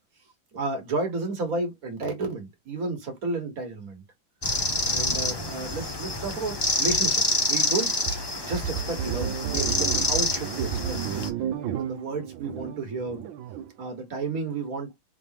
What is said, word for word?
Uh, joy doesn't survive entitlement, even subtle entitlement. And uh, uh, let's let's talk about relationships. We don't just expect love; we expect how it should be expressed. You know, the words we want to hear, uh, the timing we want